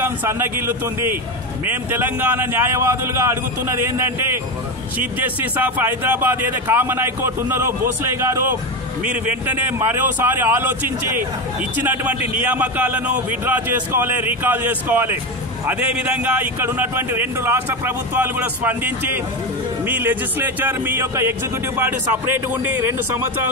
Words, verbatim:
సన్నగిల్లుతుంది. మేము తెలంగాణ న్యాయవాదులుగా అడుగుతున్నది ఏంటంటే చీఫ్ జస్టిస్ ఆఫ్ హైదరాబాద్ ఏదో కామన్ హైకోర్టు ఉన్నారో భోస్లే గారు, మీరు వెంటనే మరోసారి ఆలోచించి ఇచ్చినటువంటి నియామకాలను విత్డ్రా చేసుకోవాలి, రీకాల్ చేసుకోవాలి. అదేవిధంగా ఇక్కడ ఉన్నటువంటి రెండు రాష్ట్ర ప్రభుత్వాలు కూడా స్పందించి మీ లెజిస్లేచర్, మీ యొక్క ఎగ్జిక్యూటివ్ బాడీ సపరేట్గా ఉండి రెండు సంవత్సరాలు